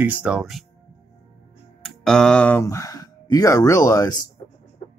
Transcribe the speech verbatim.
Peace dollars. Um, you gotta realize